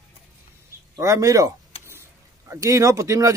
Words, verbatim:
Ahora miro. Aquí, ¿no? Pues tiene una